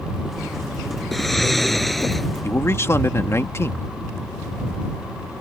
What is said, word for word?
You will reach London at nineteen.